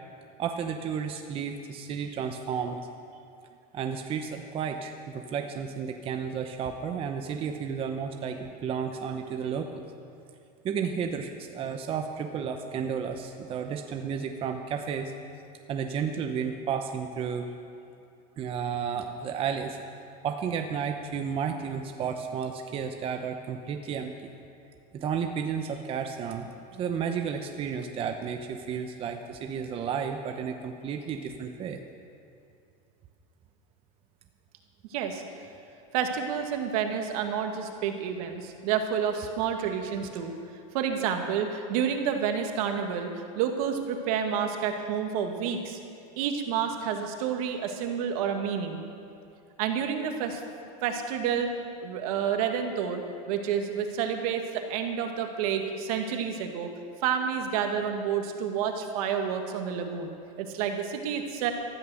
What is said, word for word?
After the tourists leave, the city transforms, and the streets are quiet. Reflections in the canals are sharper, and the city feels almost like it belongs only to the locals. You can hear the uh, soft ripple of gondolas, the distant music from cafes, and the gentle wind passing through uh, the alleys. Walking at night, you might even spot small squares that are completely empty, with only pigeons or cats around. It's a magical experience that makes you feel like the city is alive, but in a completely different way. Yes, festivals in Venice are not just big events, they are full of small traditions too. For example, during the Venice Carnival, locals prepare masks at home for weeks. Each mask has a story, a symbol, or a meaning. And during the fest- Festa del uh, Redentor, which is which celebrates the end of the plague centuries ago, families gather on boats to watch fireworks on the lagoon. It's like the city itself